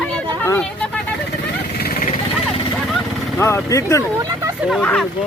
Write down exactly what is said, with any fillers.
పీకుతుండే